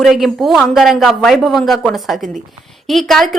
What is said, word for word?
ఊరేగింపు అంగరంగ వైభవంగా కొనసాగింది. ఈ కార్యక్రమం